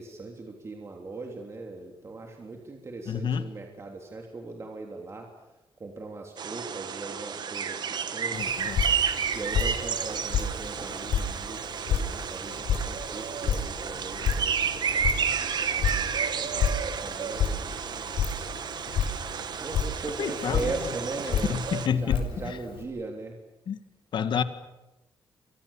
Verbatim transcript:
interessante do que ir numa loja, né? Então acho muito interessante uhum. no mercado assim. Acho que eu vou dar uma ida lá, comprar umas roupas e algumas coisas que tem. E aí vou comprar também com a época, né? Já, já no dia, né? Para dar